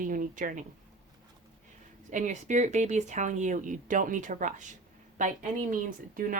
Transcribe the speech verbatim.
unique journey. And your spirit baby is telling you, you don't need to rush. By any means, do not